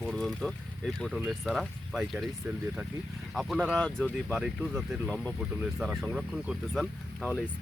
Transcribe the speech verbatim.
পর্যন্ত এই পটলের চারা পাইকারি সেল দিয়ে থাকি। আপনারা যদি বাড়িটু জাতের লম্বা পটলের চারা সংরক্ষণ করতে চান তাহলে